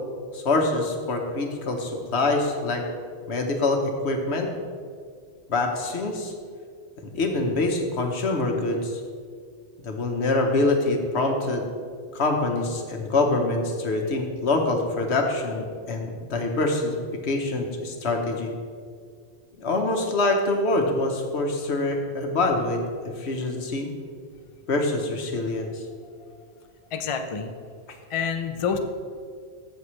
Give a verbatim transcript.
sources for critical supplies like medical equipment, vaccines, and even basic consumer goods. The vulnerability prompted companies and governments to rethink local production and diversification strategy. Almost like the world was forced to re- evaluate efficiency versus resilience. Exactly. And those